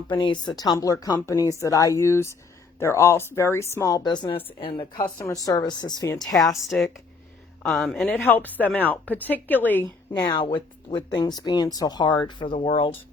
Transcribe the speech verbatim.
companies, the tumbler companies that I use, they're all very small business, and the customer service is fantastic. Um, and it helps them out, particularly now with, with things being so hard for the world.